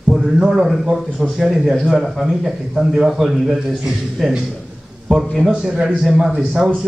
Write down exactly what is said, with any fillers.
por el no los recortes sociales de ayuda a las familias que están debajo del nivel de subsistencia, porque no se realicen más desahucios